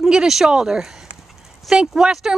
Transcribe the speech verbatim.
Get a shoulder. Think Western